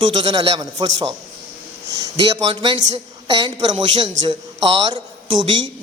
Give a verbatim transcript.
two thousand eleven. Full stop. The appointments and promotions are to be